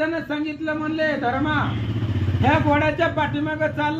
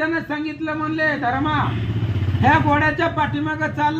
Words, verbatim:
सांगितलं म्हणले धर्मा ह्या घोड्याच्या पाठीमागे चालला